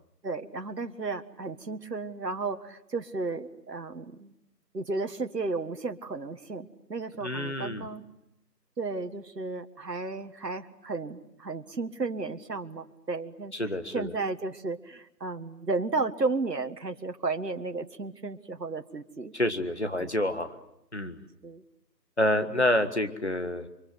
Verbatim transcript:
对，然后但是很青春，然后就是，嗯，也觉得世界有无限可能性。那个时候好像刚嗯。刚对，就是还还很很青春年少嘛，对，现是的是现的。在就是，嗯，人到中年开始怀念那个青春时候的自己。确实有些怀对。旧哈，嗯。是。呃，那这个